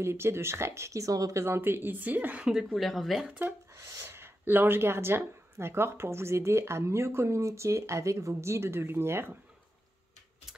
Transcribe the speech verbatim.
Les pieds de Shrek qui sont représentés ici, de couleur verte. L'ange gardien, d'accord, pour vous aider à mieux communiquer avec vos guides de lumière.